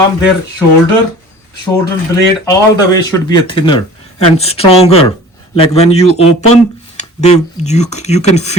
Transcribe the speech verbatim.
on their shoulder, shoulder blade all the way should be a thinner and stronger. Like when you open, they you you can feel